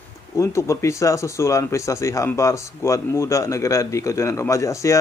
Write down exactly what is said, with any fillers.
untuk berpisah susulan prestasi hambar skuad muda negara di kejuaraan remaja Asia